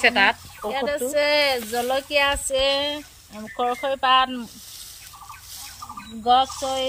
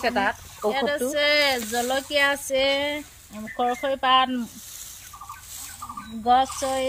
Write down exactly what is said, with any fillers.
তাত আছে জলকীয়া আছে খৰখৰি পাত গছ